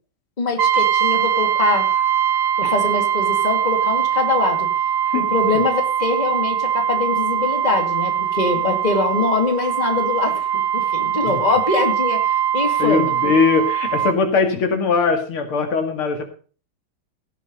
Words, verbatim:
Uma etiquetinha, vou colocar vou fazer uma exposição, colocar um de cada lado. O problema vai ser realmente a capa da invisibilidade, né? Porque vai ter lá o nome, mas nada do lado. Enfim, de novo, ó, a piadinha infame. Meu Deus, é só botar a etiqueta no ar, assim, ó, coloca ela no nada.